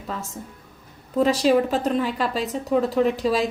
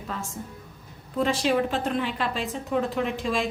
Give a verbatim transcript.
असं पुरा शेवटपात्र नाही कापायचं, थोडं थोडं ठेवायचं.